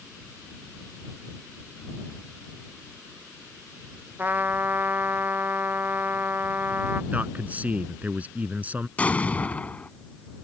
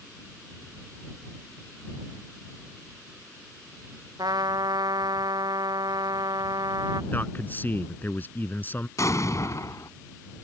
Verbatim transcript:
Doc could see that there was even some